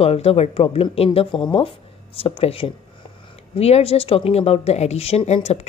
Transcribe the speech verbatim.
solve the word problem in the form of subtraction. We are just talking about the addition and subtraction.